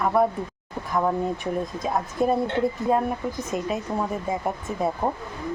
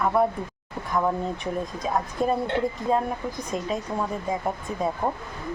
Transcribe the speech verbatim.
আবার দুপুর খাবার নিয়ে চলে এসেছি। আজকের আমি দুপুরে কী রান্না করেছি সেইটাই তোমাদের দেখাচ্ছি। দেখো